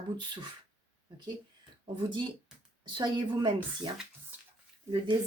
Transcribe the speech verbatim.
bout de souffle. Ok, on vous dit, soyez vous-même ici. Hein. Le désir.